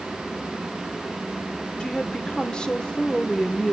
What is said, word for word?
You have become so thoroughly amused